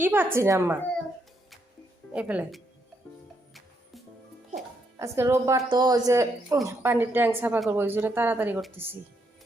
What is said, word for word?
কি পাচ্ছি না আম্মা এই ফেলে আজকে রোববার তো ওই যে পানির ট্যাঙ্ক সাফা করবো ওই জন্য তাড়াতাড়ি করতেছি